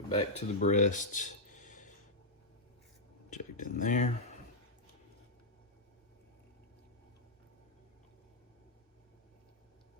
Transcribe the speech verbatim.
Back to the breast, checked in there.